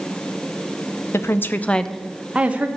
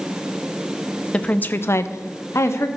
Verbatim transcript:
The prince replied, I have heard